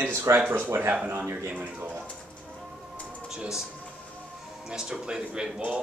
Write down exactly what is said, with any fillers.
Describe for us what happened on your game-winning goal. Just Nestor played a great ball.